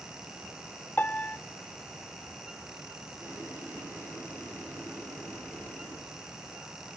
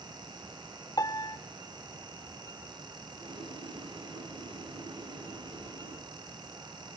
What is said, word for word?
(no speech)